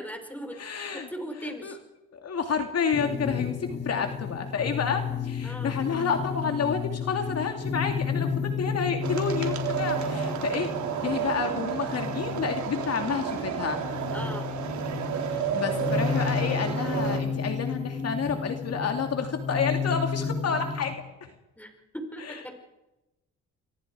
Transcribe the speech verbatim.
بقى تسيبه تسيبه وتمشي. وحرفيا كان هيمسكه في رقبته بقى، فايه بقى؟ راح قال لها لا طبعا لو هتمشي خلاص انا همشي معاكي، انا لو فضلت هنا هيقتلوني وبتاع. فايه جاي بقى وهما خارجين لقيت بنت عمها شافتها. اه بس فراح بقى ايه قال لها انت قايله لها ان احنا هنهرب؟ قالت له لا. قال لها طب الخطه ايه؟ قالت له لا مفيش خطه ولا حاجه.